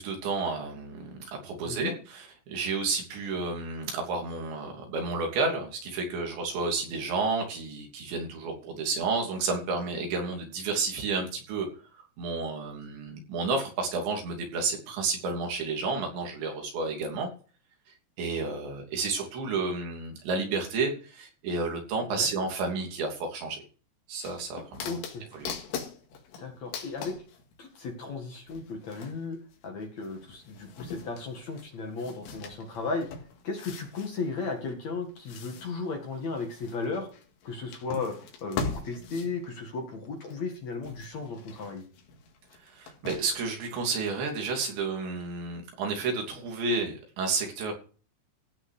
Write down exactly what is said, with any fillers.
de temps à, mmh, à Mmh mh. proposer. J'ai aussi pu, hem, avoir mon, heu, bah, mon local, ce qui fait que je reçois aussi des gens qui qui viennent toujours pour des séances, donc ça me permet également de diversifier un petit peu mon, hem, mon offre parce qu'avant je me déplaçais principalement chez les gens, maintenant je les reçois également et heu et c'est surtout le, mmh, la liberté et heu, le temps Ouais. passé en famille qui a fort changé. Ça, ça a vraiment OK. évolué. D'accord et avec toutes ces transitions que tu as eues, avec, heu, tout c du coup, cette ascension finalement dans ton ancien travail, qu'est-ce que tu conseillerais à quelqu'un qui veut toujours être en lien avec ses valeurs, que ce soit, heu heu, pour tester, que ce soit pour retrouver finalement du sens dans son travail? Beh, ce que je lui conseillerais déjà, c'est de, mmh, en effet, de trouver un secteur